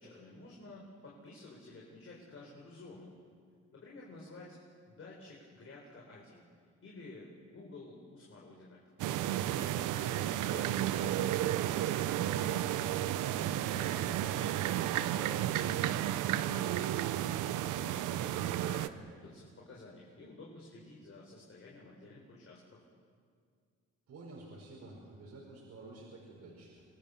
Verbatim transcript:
Можно подписывать или отмечать каждую зону. Например, назвать датчик грядка один или угол у смородины. В показаниях и удобно следить за состоянием отдельных участков. Понял, спасибо. Обязательно установлю себе такие датчики.